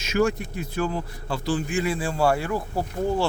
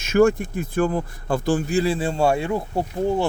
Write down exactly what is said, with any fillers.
Що тільки в цьому автомобілі немає. І рух по полу.